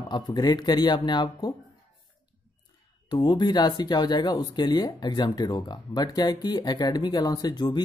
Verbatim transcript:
Upgrade करिए अपने आप को तो वो भी राशि क्या हो जाएगा, उसके लिए एग्जम्प्टेड होगा। बट क्या है कि एकेडमिक अलाउंसेस जो भी